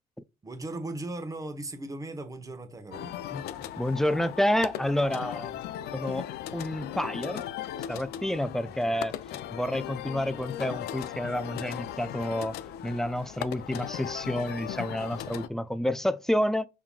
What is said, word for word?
Buongiorno, buongiorno, disse Guido Meda, buongiorno a te, caro Riccardo. Buongiorno a te. Allora, sono un fire stamattina perché vorrei continuare con te un quiz che avevamo già iniziato nella nostra ultima sessione, diciamo, nella nostra ultima conversazione.